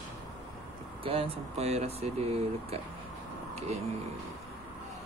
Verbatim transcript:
tekan sampai rasa dia lekat. Okay.